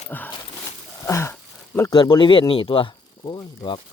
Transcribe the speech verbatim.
มันเกิดบริเวณนี้ตัวโอ้ยดอก